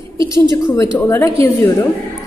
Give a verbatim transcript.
İkinci kuvveti olarak yazıyorum.